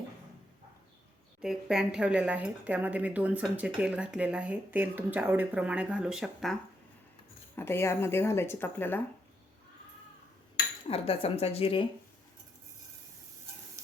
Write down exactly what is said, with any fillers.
ते एक पॅन ठेवलेला आहे, त्यामध्ये मी दोन चमचे तेल घातलेलं आहे. तेल तुमच्या आवडीप्रमाणे घालू शकता. आता यामध्ये घालायचेत आपल्याला अर्धा चमचा जिरे,